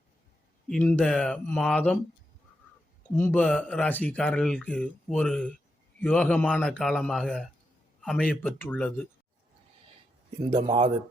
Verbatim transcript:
இந்த மாதம் கும்ப ராசிக்காரர்களுக்கு ஒரு யோகமான காலமாக அமையப்பெற்றுள்ளது. இந்த மாதத்தில்